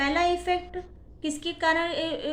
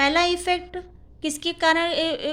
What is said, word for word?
पहला इफेक्ट किसके कारण